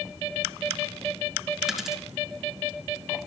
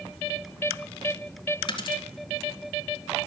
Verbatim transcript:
(no speech)